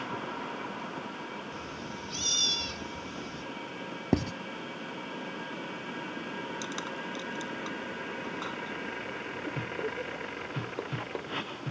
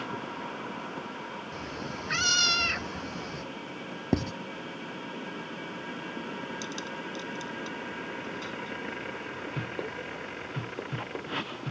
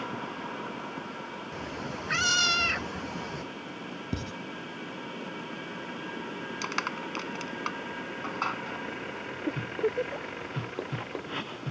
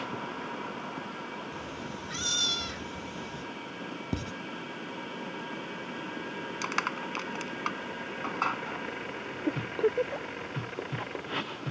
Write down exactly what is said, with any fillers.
(no speech)